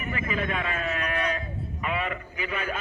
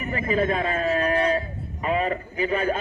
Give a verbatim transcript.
खेला जा रहा है और गेंदबाज